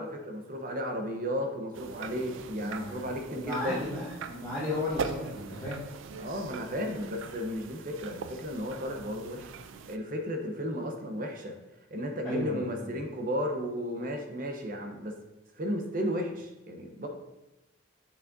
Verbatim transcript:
فكره مصروف عليه عربيات ومصروف عليه يعني مصروف عليه كتير جدا. معالي هو اللي اه انا فاهم بس مش دي الفكره، الفكره ان هو طارق بهزر. الفكره الفيلم اصلا وحشه ان انت تجيب لي ممثلين كبار وماشي ماشي يا عم، بس فيلم ستيل وحش يعني.